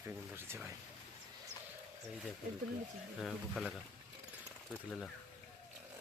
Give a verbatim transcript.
বেগুন ধরেছে ভাই, এই দেখুন হ্যাঁ ভালো তো তুলে না